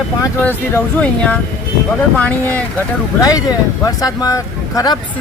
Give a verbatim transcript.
પાંચ વર્ષથી રહું છું અહીંયા. વગર પાણીએ ગટર ઉભરાય છે. વરસાદમાં ખરાબ